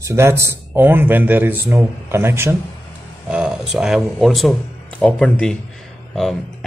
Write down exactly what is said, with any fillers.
So that's on when there is no connection. Uh, so I have also opened the um,